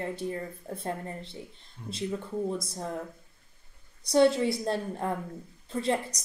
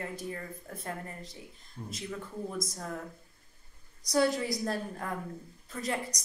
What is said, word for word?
idea of, of femininity. Mm. And she records her surgeries and then um, projects